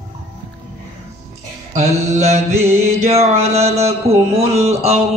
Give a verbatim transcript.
الذي جعل لكم الأرض